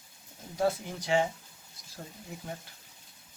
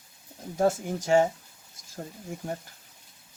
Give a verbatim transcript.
दस इंच है, सॉरी एक मिनट